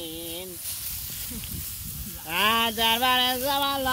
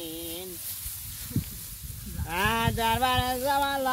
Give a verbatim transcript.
Ada pada zaman